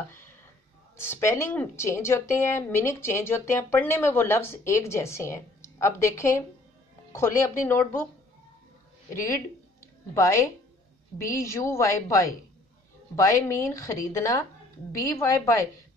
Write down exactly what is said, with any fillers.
Spelling change होते हैं, meaning change होते हैं, पढ़ने में वो लफ्ज एक जैसे हैं। अब देखें, खोलें अपनी notebook, read by, B you Y bye, bye mean खरीदना, बी वाई बाय